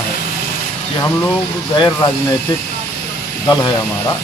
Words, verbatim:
कि हम लोग गैर राजनीतिक दल है हमारा,